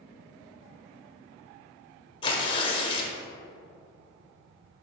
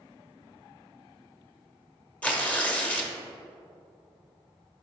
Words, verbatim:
(no speech)